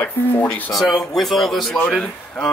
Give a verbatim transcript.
like forty some. So with all this loaded, um,